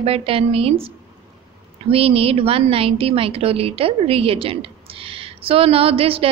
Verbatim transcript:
by ten means we need one hundred ninety microliter reagent. So now this